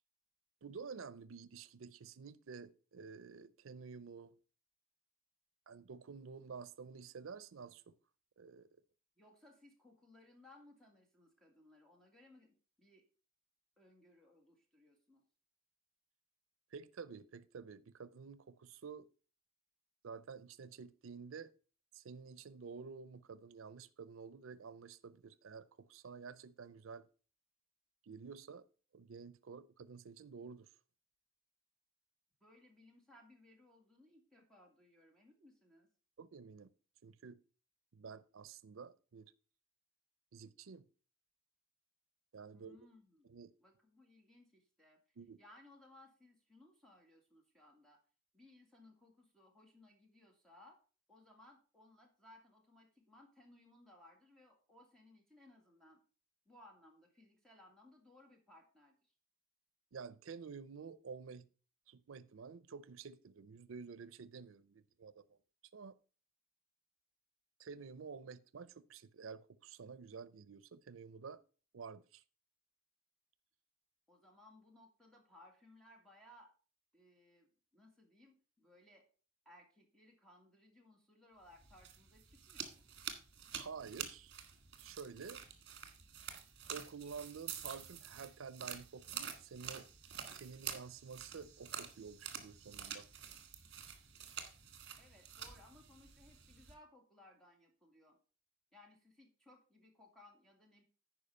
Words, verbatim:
Bu da önemli bir ilişkide kesinlikle, eee, ten uyumu. Hani, dokunduğunda aslında bunu hissedersin az çok. Eee Yoksa siz kokularından mı tanırsınız kadınları? Ona göre mi bir öngörü oluşturuyorsunuz? Pek tabii, pek tabii. Bir kadının kokusu zaten içine çektiğinde senin için doğru mu kadın, yanlış bir kadın olduğu direkt anlaşılabilir. Eğer kokusu sana gerçekten güzel geliyorsa o genetik olarak o kadın senin için doğrudur. Böyle bilimsel bir veri olduğunu ilk defa duyuyorum. Emin misiniz? Çok eminim. Çünkü ben aslında bir fizikçiyim. Yani, böyle, Hımm. hani Bakın bu ilginç işte. Yani o zaman siz şunu mu söylüyorsunuz şu anda? Bir insanın kokusu hoşuna gidiyorsa o zaman onunla zaten otomatikman ten uyumun da vardır ve o senin için en azından bu anlamda, fiziksel anlamda doğru bir partnerdir. Yani ten uyumu olma ih tutma ihtimalin çok yüksektir diyorum. yüzde yüz öyle bir şey demiyorum bir bilim adamı olduğum için ama ten uyumu olma ihtimali çok yüksektir. Eğer kokusu sana güzel geliyorsa ten uyumu da vardır. O zaman bu noktada parfümler bayağı, eee, nasıl diyeyim, böyle erkekleri kandırıcı unsurlar olarak karşımıza çıkmıyor mu? Hayır. Şöyle, o kullandığın parfüm her tende aynı kokmuyor. Senin o teninin yansıması o kokuyu oluşturuyor sonunda. Evet, doğru ama sonuçta hepsi güzel kokulardan yapılıyor. Yani siz hiç çöp gibi kokan ya da ne